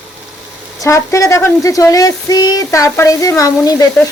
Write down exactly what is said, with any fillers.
ছাদ থেকে দেখো নিচে চলে এসেছি। তারপরে এই যে মামুনি বেতো